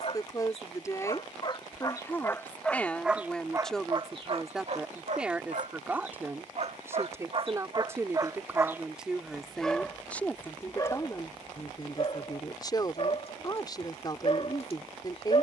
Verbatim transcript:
the close of the day, perhaps, and when the children suppose that the affair is forgotten, she takes an opportunity to call them to her, saying she has something to tell them. We've been disobedient children. I should have felt uneasy and anxious.